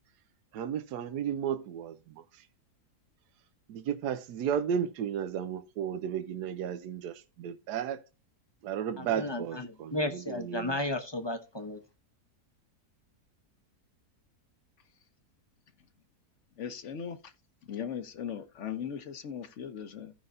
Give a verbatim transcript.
همه فهمیدیم ما تو بازی مافیا دیگه، پس زیاد نمیتونین از همون خورده بگی نگه از اینجاش به بعد قراره بد بازی کنیم. مرسی از معیار صحبت کنید. اس انو میگم اس انو امینو کسی مافیا داره؟